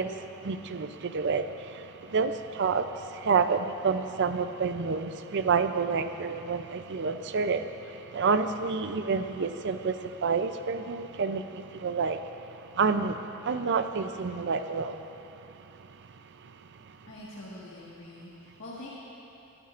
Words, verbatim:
we choose to do it. Those talks have become some of my most reliable anchor when I feel uncertain. And honestly, even the simplest advice from him can make me feel like I'm I'm not facing life alone.